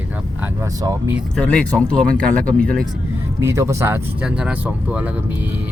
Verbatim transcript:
ครับอ่านว่าสองมีตัวเลขสองตัวเหมือนกันแล้วก็มีตัวเลขมีตัวภาษาจันทรสองตัวแล้วก็มี